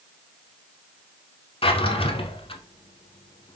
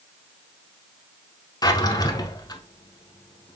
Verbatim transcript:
(no speech)